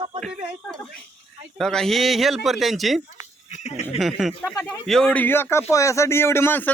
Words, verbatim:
बघा ही हेल्पर त्यांची एवढी एका पोह्यासाठी एवढी माणसं